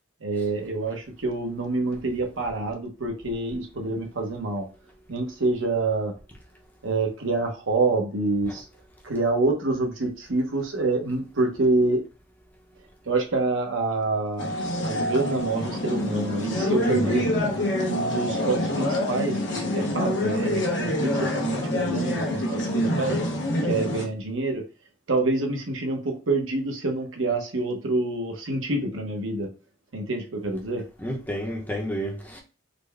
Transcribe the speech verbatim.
É, eu acho que eu não me manteria parado porque isso poderia me fazer mal. Nem que seja é, criar hobbies, criar outros objetivos, é, porque eu acho que a, a, a grana move o ser humano. E se eu perder os próximos pais, é fácil, né? Quer ganhar dinheiro, talvez eu me sentiria um pouco perdido se eu não criasse outro sentido para minha vida. Você entende o que eu quero dizer? Entendo, entendo.